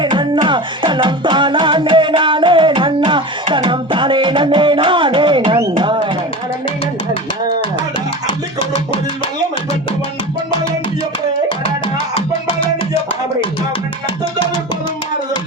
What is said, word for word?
நன்னா தனம் தானா நே நானே நன்னா தனம் தானே நன்னே நானே நன்னா நானே நன்னா அள்ளி கொடுப்பதில் வல்லமை பெற்றவன் அப்பன் பாலனியப்பே அப்பன் பாலனியப்பே அவன் நட்டதொரு